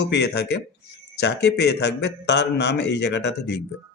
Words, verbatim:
পেয়ে থাকে, যাকে পেয়ে থাকবে তার নাম এই জায়গাটাতে লিখবে।